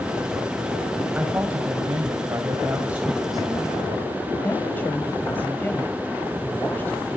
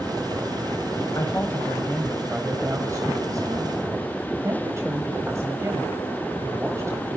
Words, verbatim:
I halted in the window by the ground surface. Then turned to pass again, and watched the